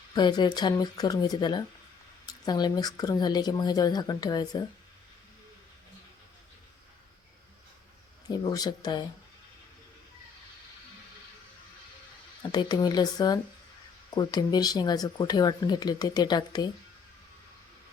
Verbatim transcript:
पहिले ते छान मिक्स करून घ्यायचं. त्याला चांगलं मिक्स करून झाले की मग ह्याच्यावर झाकण ठेवायचं. हे बघू शकताय. आता इथे मी लसण, कोथिंबीर, शेंगाचं कोठे वाटून घेतले ते ते टाकते.